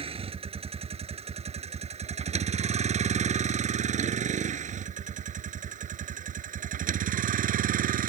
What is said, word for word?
(no speech)